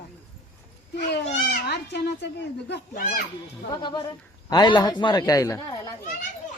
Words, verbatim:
ते अर्चनाचं बी घातला वाढदिवस बघा बरं. आईला हाक मारा की आईला.